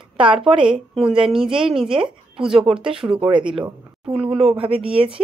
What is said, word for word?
তারপরে গুঞ্জা নিজেই নিজে পুজো করতে শুরু করে দিল। ফুলগুলো ওভাবে দিয়েছি,